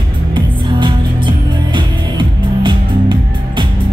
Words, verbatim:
(no speech)